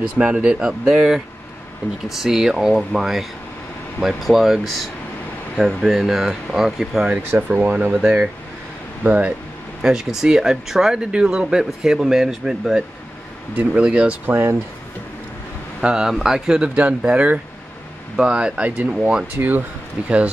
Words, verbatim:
Just mounted it up there, and you can see all of my my plugs have been uh, occupied except for one over there. But as you can see, I've tried to do a little bit with cable management, but it didn't really go as planned. Um, I could have done better, but I didn't want to because